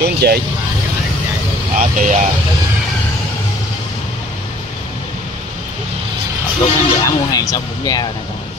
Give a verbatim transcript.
Chú anh chị đó, thì à, lúc khán giả mua hàng xong cũng ra rồi nè.